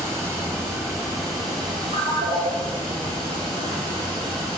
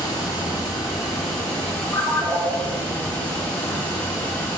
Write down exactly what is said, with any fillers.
(no speech)